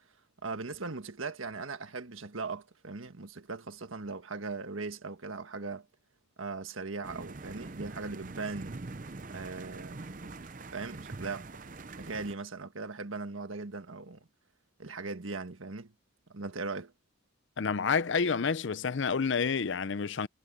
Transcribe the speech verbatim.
آه بالنسبة للموتوسيكلات يعني أنا أحب شكلها أكتر، فاهمني؟ الموتوسيكلات خاصة لو حاجة ريس أو كده، أو حاجة آه سريعة، أو فاهمني دي الحاجة اللي بتبان. آه فاهم شكلها غالي مثلا أو كده، بحب أنا النوع ده جدا، أو الحاجات دي يعني، فاهمني؟ ولا أنت إيه رأيك؟ انا معاك، ايوه ماشي، بس احنا قلنا ايه يعني، مش